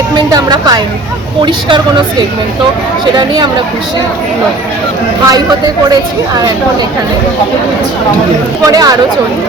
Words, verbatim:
Statement আমরা পাইনি, পরিষ্কার কোনো স্টেটমেন্ট, তো সেটা নিয়ে আমরা খুশি নই। ভাই হতে করেছি আর এখন এখানে পরে আরও চলি।